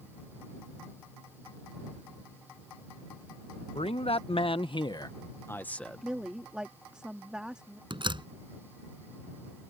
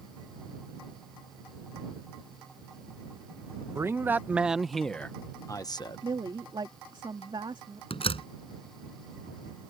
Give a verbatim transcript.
Bring that man here, I said. Millie, like some vast...